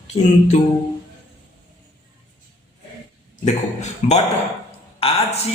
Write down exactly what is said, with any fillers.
किंतु देखो बट आज